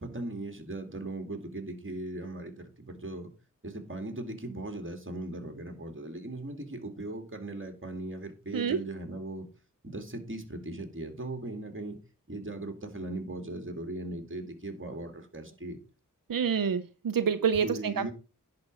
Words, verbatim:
पता नहीं है श ज़्यादातर लोगों को तो कि देखिए हमारी धरती पर जो जैसे पानी तो देखिए बहुत ज़्यादा है, समुद्र वगैरह बहुत ज़्यादा है, लेकिन उसमें देखिए उपयोग करने लायक पानी या फिर हुँ। पेयजल जो है ना वो दस से तीस प्रतिशत ही है। तो कहीं न कहीं ये जागरूकता फैलानी बहुत ज़्यादा ज़रूरी है, नहीं तो ये देखिए वा वाटर स्कैर्सिटी हुँ। जी, बिल्कुल, ये तो तो सही ये कहा।